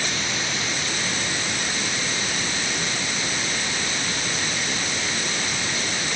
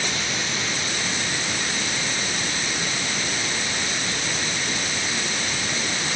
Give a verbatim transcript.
(no speech)